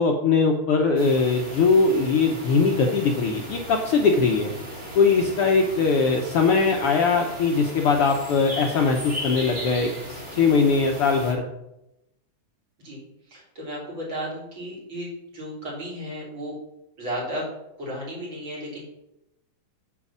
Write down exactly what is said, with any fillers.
तो अपने ऊपर अ, जो ये धीमी गति दिख रही है, ये कब से दिख रही है? कोई इसका एक अ, समय आया कि जिसके बाद आप अ, ऐसा महसूस करने लग गए, छह महीने या साल भर? जी, तो मैं आपको बता दूँ कि ये जो कमी है वो ज़्यादा पुरानी भी नहीं है, लेकिन